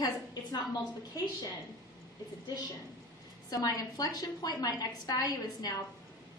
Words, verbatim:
because it's not multiplication, it's addition. So my inflection point, my x value is now